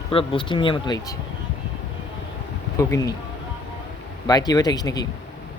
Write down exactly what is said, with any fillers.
পুরো বস্তি নিয়ে মতো লাগছে ফকির নি বাড়িতে এবার থাকিস নাকি